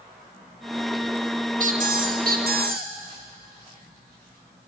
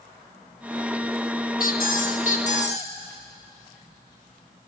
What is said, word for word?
(no speech)